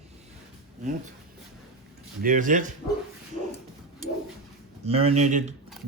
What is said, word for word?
There's it. Marinated